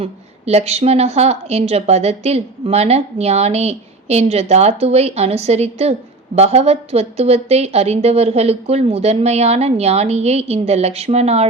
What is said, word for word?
லக்ஷ்மணஹா என்ற பதத்தில் மன ஞானே என்ற தாத்துவை அனுசரித்து பகவத் தத்துவத்தை அறிந்தவர்களுக்குள் முதன்மையான ஞானியே இந்த லக்ஷ்மணாள்